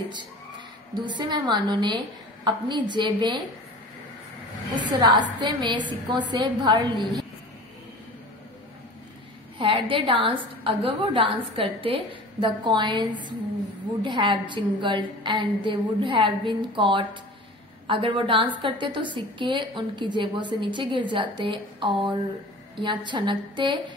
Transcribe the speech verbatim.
दूसरे मेहमानों ने अपनी जेबें उस रास्ते में सिक्कों से भर ली। Had they danced, अगर वो डांस करते, the coins would have jingled and they would have been caught. अगर वो डांस करते तो सिक्के उनकी जेबों से नीचे गिर जाते और या छनकते